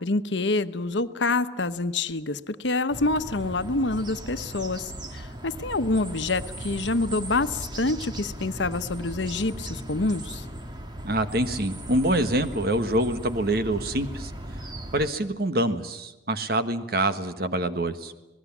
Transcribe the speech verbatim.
brinquedos ou cartas antigas, porque elas mostram o lado humano das pessoas. Mas tem algum objeto que já mudou bastante o que se pensava sobre os egípcios comuns? Ah, tem sim. Um bom exemplo é o jogo de tabuleiro simples, parecido com damas, achado em casas de trabalhadores.